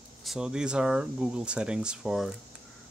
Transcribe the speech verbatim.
So these are Google settings for